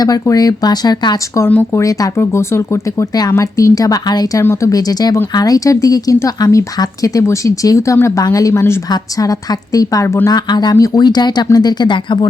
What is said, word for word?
আবার করে বাসার কাজকর্ম করে তারপর গোসল করতে করতে আমার তিনটা বা আড়াইটার মতো বেজে যায় এবং আড়াইটার দিকে কিন্তু আমি ভাত খেতে বসি। যেহেতু আমরা বাঙালি মানুষ ভাত ছাড়া থাকতেই পারবো না, আর আমি ওই ডায়েট আপনাদেরকে দেখাবো